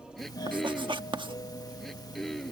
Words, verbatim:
Mm-mm. Mm-mm.